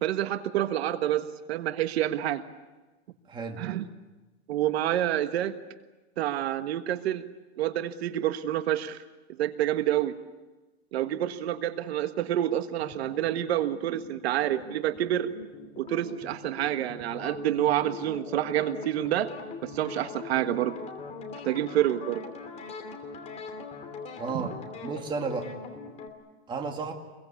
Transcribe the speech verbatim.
فنزل حط كرة في العارضة بس فاهم، ما لحقش يعمل حاجة. حلو. ومعايا ايزاك بتاع نيوكاسل، الواد ده نفسي يجي برشلونة فشخ، ايزاك ده جامد قوي. لو جه برشلونة بجد احنا ناقصنا فيرود اصلا، عشان عندنا ليفا وتوريس، انت عارف ليفا كبر وتوريس مش احسن حاجة يعني، على قد ان هو عامل سيزون بصراحة جامد السيزون ده، بس هو مش احسن حاجة برضه، محتاجين فيرود برضه. اه بص انا بقى انا صاحب